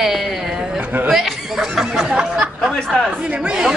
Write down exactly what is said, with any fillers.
Eh... ¿Cómo estás? Dile, muy bien.